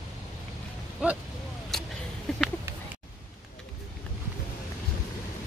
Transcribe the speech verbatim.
What?